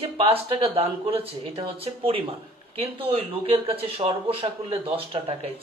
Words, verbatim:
যে পাঁচ টাকা দান করেছে এটা হচ্ছে পরিমাণ, কিন্তু ওই লোকের কাছে সর্বসাকুল্যে দশটা টাকাই